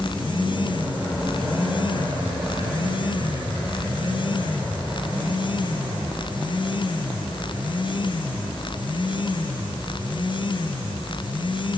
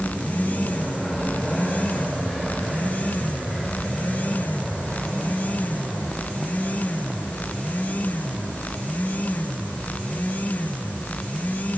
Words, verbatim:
(no speech)